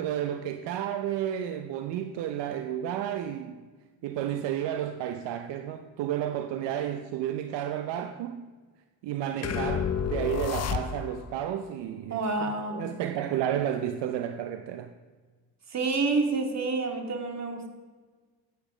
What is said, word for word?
pero de lo que cabe, bonito el, el lugar y, y pues ni se diga los paisajes, ¿no? Tuve la oportunidad de subir mi carro al barco y manejar de ahí de La Paz a Los Cabos y wow. Espectaculares las vistas de la carretera. Sí, sí, sí, a mí también me gusta.